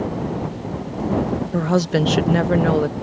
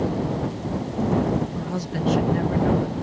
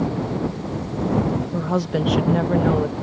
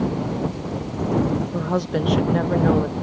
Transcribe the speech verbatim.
Her husband should never know that